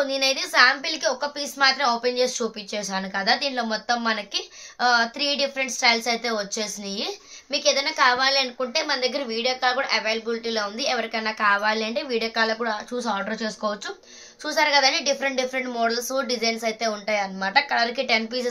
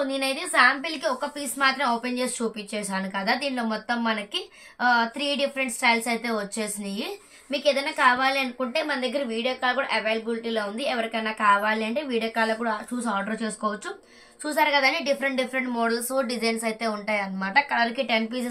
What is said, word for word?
నేనైతే శాంపిల్ కి ఒక పీస్ మాత్రం ఓపెన్ చేసి చూపించేసాను కదా. దీనిలో మొత్తం మనకి త్రీ డిఫరెంట్ స్టైల్స్ అయితే వచ్చేసినాయి. మీకు ఏదైనా కావాలి అనుకుంటే మన దగ్గర వీడియో కాల్ కూడా అవైలబిలిటీలో ఉంది. ఎవరికైనా కావాలి అంటే వీడియో కాల్ కూడా చూసి ఆర్డర్ చేసుకోవచ్చు. చూసారు కదండి, డిఫరెంట్ డిఫరెంట్ మోడల్స్ డిజైన్స్ అయితే ఉంటాయి అనమాట. కలర్ కి టెన్ పీసెస్